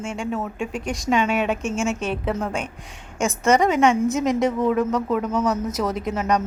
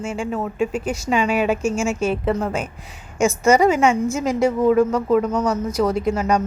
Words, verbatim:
ഇതിൻ്റെ നോട്ടിഫിക്കേഷനാണ് ഇടയ്ക്ക് ഇങ്ങനെ കേൾക്കുന്നത്. എസ്തർ പിന്നെ അഞ്ച് മിനിറ്റ് കൂടുമ്പം കൂടുമ്പം വന്ന് ചോദിക്കുന്നുണ്ട്,